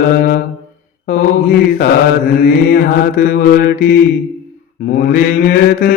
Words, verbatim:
अवघी साधने हातवटी, मुले मिळत